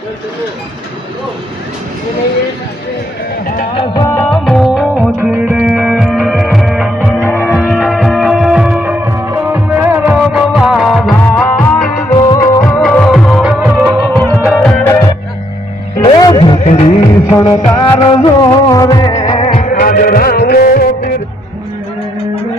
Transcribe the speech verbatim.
સણકાર જોરે